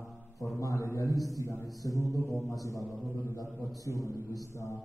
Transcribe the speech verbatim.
formale realistica, nel secondo comma si parla proprio dell'attuazione di questa